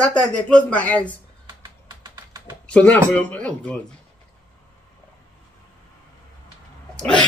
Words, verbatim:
Sometimes they close my eyes. So now for your oh God.